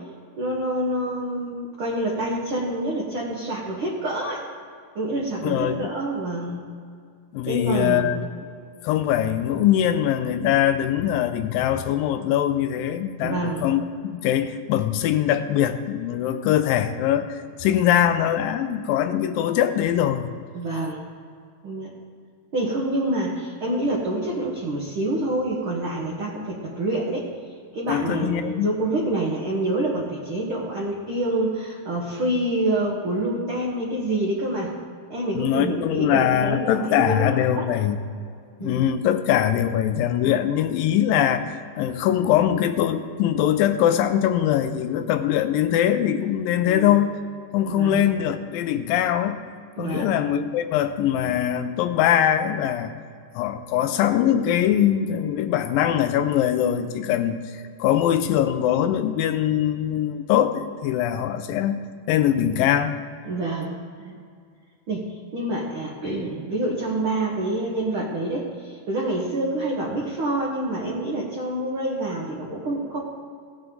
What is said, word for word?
nó nó nó coi như là tay chân, nhất là chân soạc được hết cỡ ấy. Nghĩa là soạc được hết cỡ mà. Vì còn... không phải ngẫu nhiên mà người ta đứng ở đỉnh cao số một lâu như thế, người ta à. Không cái bẩm sinh đặc biệt, cơ thể nó sinh ra nó đã có những cái tố chất đấy rồi. Vâng. Thì không, nhưng mà em nghĩ là tố chất nó chỉ một xíu thôi, còn lại người ta cũng phải tập luyện đấy. Cái bạn dấu Covid này là em nhớ là còn phải chế độ ăn kiêng, uh, free uh, của gluten hay cái gì đấy cơ mà. Em phải nói chung là tất cả đều phải um, tất cả đều phải rèn luyện, nhưng ý là không có một cái tố, tố chất có sẵn trong người thì cứ tập luyện đến thế thì cũng đến thế thôi, không không lên được cái đỉnh cao ấy. Có nghĩa là một cái vợt mà top ba là họ có sẵn những cái, cái bản năng ở trong người rồi, chỉ cần có môi trường, có huấn luyện viên tốt ấy, thì là họ sẽ lên được đỉnh cao. Vâng. Này, nhưng mà ví dụ trong ba cái nhân vật đấy đấy, thực ra ngày xưa cứ hay bảo Big Four, nhưng mà em nghĩ là trong Ray vào thì nó cũng không không